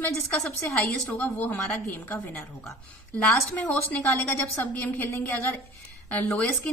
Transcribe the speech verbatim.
में जिसका सबसे हाईएस्ट होगा वो हमारा गेम का विनर होगा। लास्ट में होस्ट निकालेगा जब सब गेम खेलेंगे, अगर लोएस्ट की